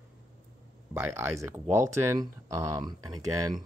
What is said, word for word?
by Isaac Walton. Um, and again,